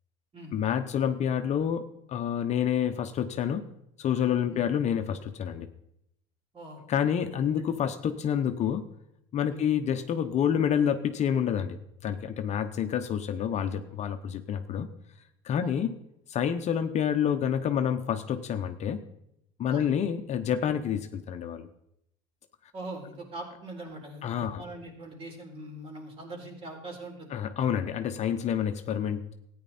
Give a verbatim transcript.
హ్మ్. మ్యాథ్స్ ఒలింపియాడ్‌లో ఆహ్, నేనే ఫస్టొచ్చాను. సోషల్ హ్మ్. ఒలింపియాడ్‌లో నేనే ఫస్టొచ్చానండి. ఓహ్! ఓకే. కానీ అందుకు ఫస్టొచ్చినందుకు మనకి జస్ట్ ఒక గోల్డ్ మెడల్ తప్పించి ఏముండదండి దానికి. అంటే మ్యాథ్స్ ఇంకా సోషల్‌లో వాళ్ళు జెప్ వాళ్ళప్పుడు చెప్పినప్పుడు. కానీ హ్మ్. సైన్స్ ఒలింపియాడ్‌లో గనక మనం ఫస్టొచ్చామంటే ఆ! మనల్ని ఆహ్, జపాన్‌కి తీసుకెళ్తారండి వాళ్ళు. ఓహో! ఇదొక ఆప్షన్ ఉందనమాట. ఆ! జపాన్ అనేటువంటి దేశం మనం సందర్శించే అవకాశం ఉంటుంది. ఆహా! అవునండి. అంటే సైన్స్‌లో ఏమైనా ఎక్స్‌పెరిమెంట్